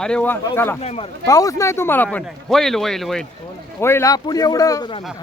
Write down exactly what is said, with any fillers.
अरे वा चला पाऊस नाही तुम्हाला पण होईल होईल होईल होईल आपण एवढं